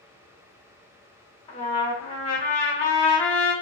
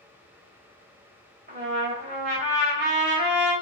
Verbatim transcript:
(no speech)